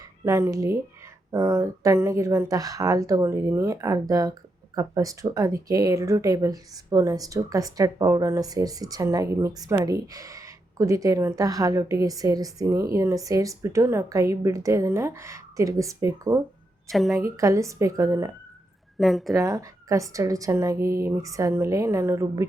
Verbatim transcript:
ನಾನಿಲ್ಲಿ ತಣ್ಣಗಿರುವಂಥ ಹಾಲು ತೊಗೊಂಡಿದ್ದೀನಿ ಅರ್ಧ ಕಪ್ಪಷ್ಟು. ಅದಕ್ಕೆ ಎರಡು ಟೇಬಲ್ ಸ್ಪೂನಷ್ಟು ಕಸ್ಟರ್ಡ್ ಪೌಡರನ್ನು ಸೇರಿಸಿ ಚೆನ್ನಾಗಿ ಮಿಕ್ಸ್ ಮಾಡಿ ಕುದೀತಾ ಇರುವಂಥ ಹಾಲೊಟ್ಟಿಗೆ ಸೇರಿಸ್ತೀನಿ. ಇದನ್ನು ಸೇರಿಸ್ಬಿಟ್ಟು ನಾವು ಕೈ ಬಿಡದೆ ಅದನ್ನು ತಿರುಗಿಸ್ಬೇಕು, ಚೆನ್ನಾಗಿ ಕಲಿಸ್ಬೇಕು ಅದನ್ನು. ನಂತರ ಕಸ್ಟರ್ಡ್ ಚೆನ್ನಾಗಿ ಮಿಕ್ಸ್ ಆದಮೇಲೆ ನಾನು ರುಬ್ಬಿ